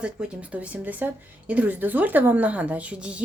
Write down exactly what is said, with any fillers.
потім сто вісімдесят. І, друзі, дозвольте вам нагадати, що дієта